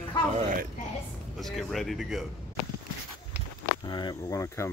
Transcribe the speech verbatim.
All right, let's get ready to go. All right, we're going to come